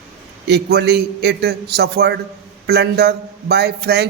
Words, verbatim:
Equally, it suffered plunder by French